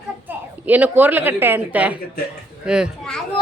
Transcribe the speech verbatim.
ಏನು ಕೋರ್ಲು ಕಟ್ಟೆ ಅಂತೆ.